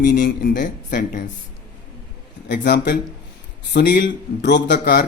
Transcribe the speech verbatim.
meaning in the sentence. Example, Sunil drove the car